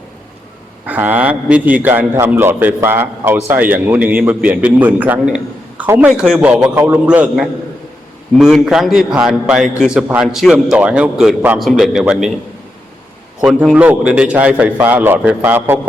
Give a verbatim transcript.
หาวิธีการทำหลอดไฟฟ้าเอาไส้อย่างนู้นอย่างนี้มาเปลี่ยนเป็นหมื่นครั้งเนี่ยเขาไม่เคยบอกว่าเขาล้มเลิกนะหมื่นครั้งที่ผ่านไปคือสะพานเชื่อมต่อให้เขาเกิดความสำเร็จในวันนี้คนทั้งโลกได้ใช้ไฟฟ้าหลอดไฟฟ้าเพราะ